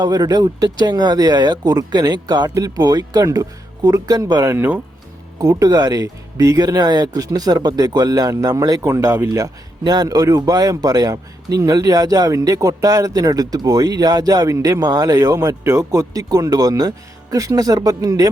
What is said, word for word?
അവരുടെ ഉറ്റച്ചങ്ങാതിയായ കുറുക്കനെ കാട്ടിൽ പോയി കണ്ടു. കുറുക്കൻ പറഞ്ഞു, കൂട്ടുകാരെ, ഭീകരനായ കൃഷ്ണസർപ്പത്തെ കൊല്ലാൻ നമ്മളെ കൊണ്ടാവില്ല. ഞാൻ ഒരു ഉപായം പറയാം. നിങ്ങൾ രാജാവിൻ്റെ കൊട്ടാരത്തിനടുത്ത് പോയി രാജാവിൻ്റെ മാലയോ മറ്റോ കൊത്തിക്കൊണ്ടുവന്ന് കൃഷ്ണസർപ്പത്തിൻ്റെ